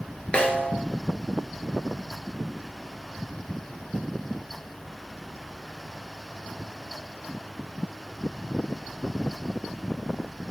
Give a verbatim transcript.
(no speech)